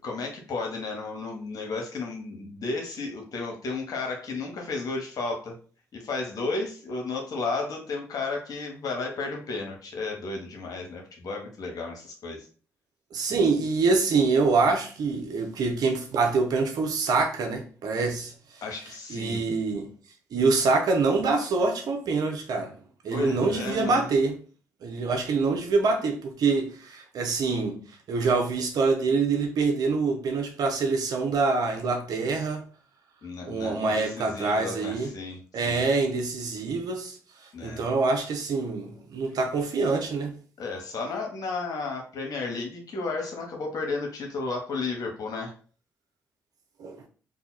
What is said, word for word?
como é que pode, né? Num negócio que não desse, tem, tem um cara que nunca fez gol de falta e faz dois, ou no outro lado tem um cara que vai lá e perde um pênalti. É doido demais, né? O futebol é muito legal nessas coisas. Sim, e assim, eu acho que, que quem bateu o pênalti foi o Saka, né? Parece. Acho que sim. E, e o Saka não dá sorte com o pênalti, cara. Ele pois não é. devia bater. Eu acho que ele não devia bater, porque, assim, eu já ouvi a história dele, dele perdendo o pênalti para a seleção da Inglaterra, na, uma, uma época atrás aí. Né? Sim. É, indecisivas. É. Então eu acho que, assim, não tá confiante, né? É, só na, na Premier League que o Arsenal acabou perdendo o título lá pro Liverpool, né?